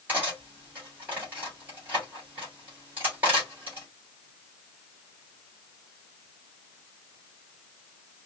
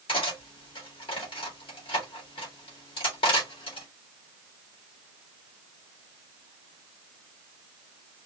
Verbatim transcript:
(no speech)